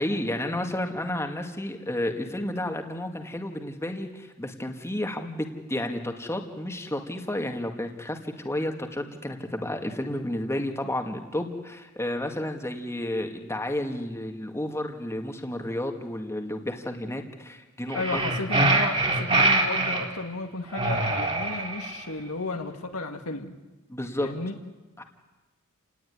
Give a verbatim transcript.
حقيقي يعني أنا مثلًا أنا عن نفسي آآ الفيلم ده على قد ما هو كان حلو بالنسبة لي، بس كان فيه حبّة يعني تاتشات مش لطيفة، يعني لو كانت خفِّت شوية التاتشات دي كانت هتبقى الفيلم بالنسبة لي طبعًا الtop آآ مثلًا زي الدعاية ال الأوفر لموسم الرياض وال اللي بيحصل هناك، دي أيوه، نقطة. حسيت إن هو حسيت إن هو موجّه أكتر إن هو يكون حاجة إعلانية، مش اللي هو أنا باتفرّج على فيلم، بالضبط. فاهمني؟